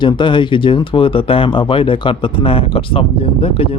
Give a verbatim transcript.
chẳng tới hay cái dương thưa tờ tam ở vậy để còn bật na còn xong dương đó cái dương